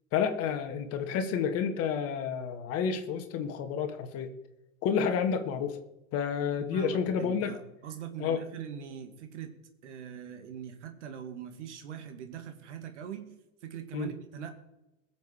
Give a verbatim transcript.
فلا انت بتحس انك انت عايش في وسط المخابرات حرفيا، كل حاجه عندك معروفه، فدي عشان فاهمك. كده بقول انت لك. قصدك من الاخر اه ان فكره آه ان حتى لو مفيش واحد بيتدخل في حياتك قوي، فكره كمان ان انت لا